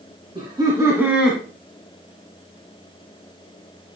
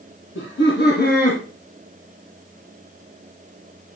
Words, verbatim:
(no speech)